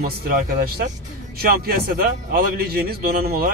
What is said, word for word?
olmasıdır arkadaşlar. Şu an piyasada alabileceğiniz donanım olarak